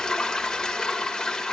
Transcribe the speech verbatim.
(no speech)